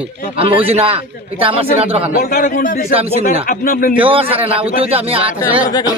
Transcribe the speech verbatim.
আমি বুঝি না এটা আমার সিদ্ধান্ত রাখা না, এটা আমি চিনি না, কেউ সারে না, ওই তো আমি